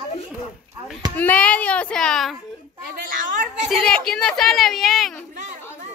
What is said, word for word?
Medio, o sea. El velador. Si de aquí no sale bien.